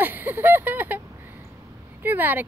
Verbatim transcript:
Dramatic.